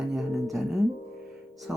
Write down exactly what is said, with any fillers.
아니하는 자는 성